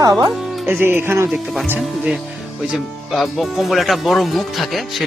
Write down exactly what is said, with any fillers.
আবার এই যে এখানেও দেখতে পাচ্ছেন যে ওই যে কমলাটা বড় মুখ থাকে